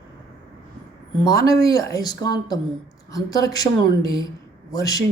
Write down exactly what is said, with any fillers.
మానవీయ అయస్కాంతము అంతరిక్షం నుండి వర్షించి